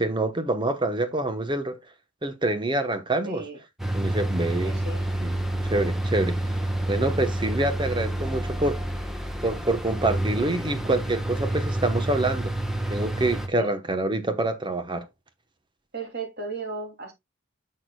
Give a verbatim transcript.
Que no, pues vamos a Francia, cojamos el, r- el tren y arrancamos. Sí, Y me dice, ve, chévere, chévere. Bueno, pues Silvia, te agradezco mucho por, por, por compartirlo y, y cualquier cosa, pues estamos hablando. Tengo que, que arrancar ahorita para trabajar. perfecto, Diego.